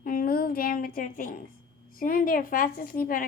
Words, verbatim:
and moved in with their things. Soon they were fast asleep at a